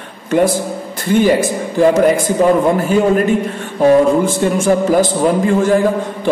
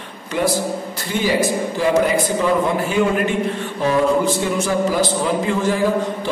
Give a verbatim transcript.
Plus three x, तो यहाँ पर x की पावर वन है ऑलरेडी और रूल्स के अनुसार प्लस वन भी हो जाएगा। तो